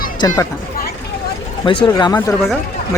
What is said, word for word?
चन्नपट्टण मैसूರು ಗ್ರಾಮಾಂತರ ಭಾಗ